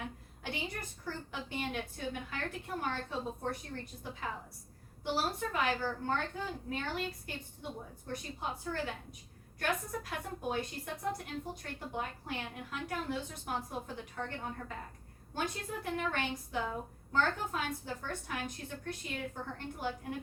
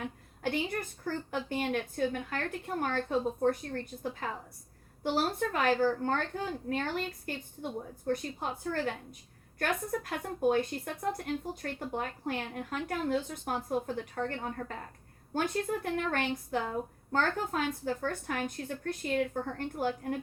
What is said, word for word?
a dangerous group of bandits who have been hired to kill Mariko before she reaches the palace. The lone survivor, Mariko narrowly escapes to the woods, where she plots her revenge. Dressed as a peasant boy, she sets out to infiltrate the Black Clan and hunt down those responsible for the target on her back. Once she's within their ranks, though, Mariko finds for the first time she's appreciated for her intellect and